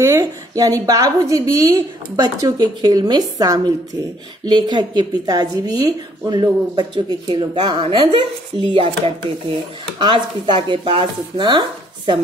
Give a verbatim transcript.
यानी बाबूजी भी बच्चों के खेल में शामिल थे। लेखक के पिताजी भी उन लोगों बच्चों के खेलों का आनंद लिया करते थे। आज पिता के पास उतना समय